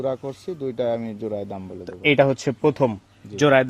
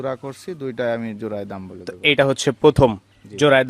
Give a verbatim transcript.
জোড়া করছি, দুইটাই আমি জোড়ায় দাম বলে দেব। এটা হচ্ছে প্রথম জোড়ায়